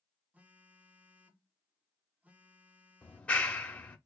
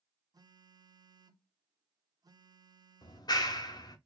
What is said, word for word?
(no speech)